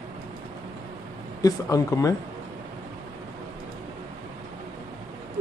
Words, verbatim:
इस अंक में